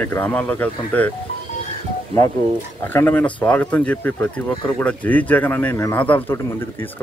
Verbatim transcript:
గ్రామాల్లోకి వెళ్తుంటే మాకు అఖండమైన స్వాగతం చెప్పి ప్రతి ఒక్కరు కూడా జై జగన్ అనే నినాదాలతోటి ముందుకు తీసుకు